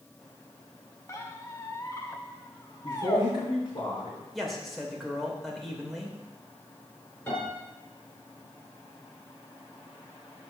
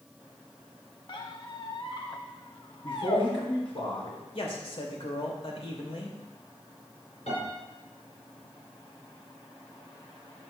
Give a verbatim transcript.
Before he could reply... Yes, said the girl unevenly.